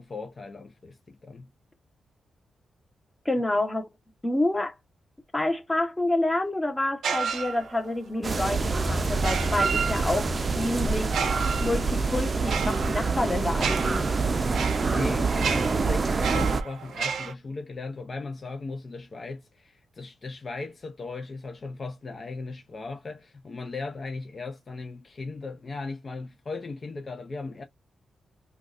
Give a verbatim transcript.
Vorteil langfristig dann. Genau, hast du zwei Sprachen gelernt oder war es bei dir dann tatsächlich nur die deutsche Sprache? Weil zwei ist ja auch ziemlich multikulti, was die Nachbarländer angeht. Nee, ich habe erst in der Schule gelernt, wobei man sagen muss, in der Schweiz, das, das Schweizerdeutsch ist halt schon fast eine eigene Sprache und man lernt eigentlich erst dann im Kinder, ja nicht mal heute im Kindergarten, wir haben erst